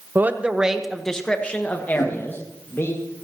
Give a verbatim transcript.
Could the rate of description of areas be